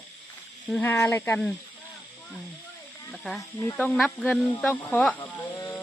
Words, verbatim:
ฮือฮาอะไรกันนะคะมีต้องนับเงินต้องเคาะ